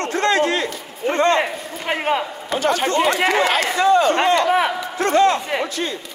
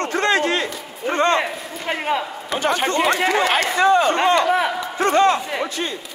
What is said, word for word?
들어가야지. 들어가. 끝까지 가. 먼저 잘 피해. 나이스. 들어가. 들어가. 그렇지.